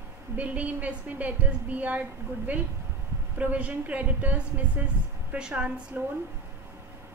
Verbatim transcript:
Building investment debtors B R goodwill. Provision creditors Missus Prashant's loan.